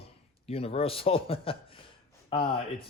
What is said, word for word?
Universal. uh, it's